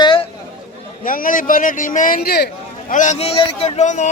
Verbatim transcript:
ഞങ്ങൾ ഈ പറഞ്ഞ ഡിമാൻഡ് അത് അംഗീകരിക്കട്ടോ